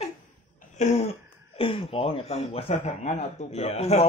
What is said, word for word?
Oh, ngetang buasa tangan atuh. Iya.